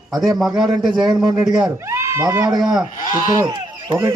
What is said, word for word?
అదే మగాడంటే జగన్మోహన్ రెడ్డి గారు మగాడుగా ఇద్దరు ఒకటి